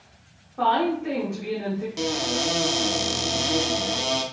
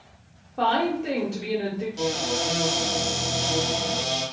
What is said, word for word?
Fai inte intervene tipo.